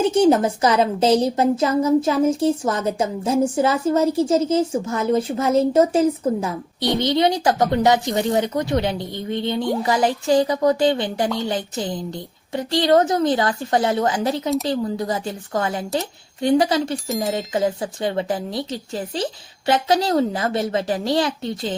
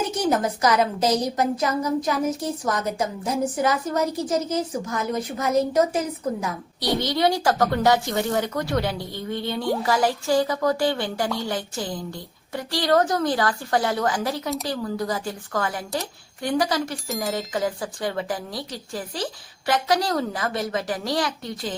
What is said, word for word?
అందరికీ నమస్కారం. డైలీ పంచాంగం ఛానల్ కి స్వాగతం. ధనుసు రాశి వారికి జరిగే శుభాలు అశుభాలేంటో తెలుసుకుందాం. ఈ వీడియోని తప్పకుండా చివరి వరకు చూడండి. ఈ వీడియోని ఇంకా లైక్ చేయకపోతే వెంటనే లైక్ చేయండి. ప్రతిరోజు మీ రాశి ఫలాలు అందరికంటే ముందుగా తెలుసుకోవాలంటే క్రింద కనిపిస్తున్న రెడ్ కలర్ సబ్స్క్రైబ్ బటన్ ని క్లిక్ చేసి ప్రక్కనే ఉన్న బెల్ బటన్ ని యాక్టివ్ చేయండి.